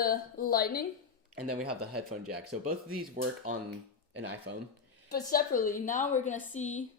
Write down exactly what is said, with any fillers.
the lightning. And then we have the headphone jack. So both of these work on an iPhone. But separately, now we're going to see